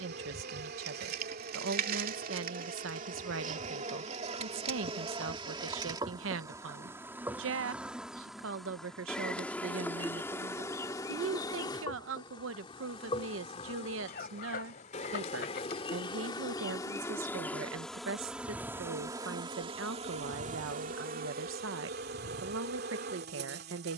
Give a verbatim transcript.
interest in each other, the old man standing beside his writing table and staying himself with a shaking hand upon it. "Jack," she called over her shoulder to the young man, "do you think your uncle would approve of me as Juliet's nurse?" Paper, and he who dampens his finger and thrusts it through finds an alkali valley on the other side, a lonely prickly pear, and a